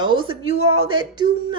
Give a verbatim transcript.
Those of you all that do